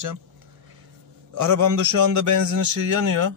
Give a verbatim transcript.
Arabamda şu anda benzin ışığı yanıyor.